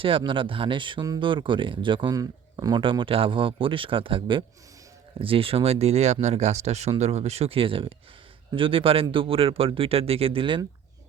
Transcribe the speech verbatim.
ফার্স্টে আপনারা ধানে সুন্দর করে যখন মোটামুটি আবহাওয়া পরিষ্কার থাকবে, যে সময় দিলে আপনার গাছটা সুন্দরভাবে শুকিয়ে যাবে। যদি পারেন দুপুরের পর দুইটার দিকে দিলেন,